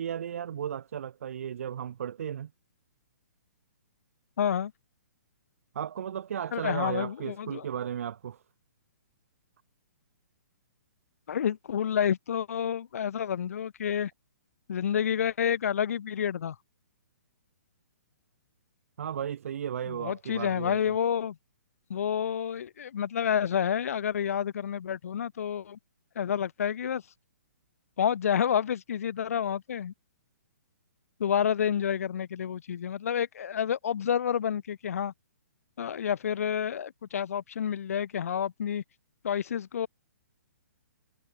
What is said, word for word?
याद है यार, बहुत अच्छा लगता है ये जब हम पढ़ते हैं ना। हाँ हाँ। आपको मतलब क्या अच्छा अरे लगा हाँ भाई भाई, आपके वो स्कूल के तो बारे में आपको? भाई स्कूल लाइफ तो ऐसा समझो कि जिंदगी का एक अलग ही पीरियड था। हाँ भाई, सही है भाई, वो बहुत आपकी चीजें बात हैं भी भाई ऐसा। वो वो मतलब ऐसा है, अगर याद करने बैठो ना तो ऐसा लगता है कि बस पहुंच जाए वापस किसी तरह वहां पे, दोबारा से एंजॉय करने के लिए वो चीजें, मतलब एक एज ए ऑब्जर्वर बन के कि हाँ, अ, या फिर अ, कुछ ऐसा ऑप्शन मिल जाए कि हाँ अपनी चॉइसेस को